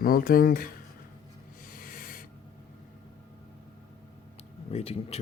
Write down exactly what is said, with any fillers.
melting, waiting to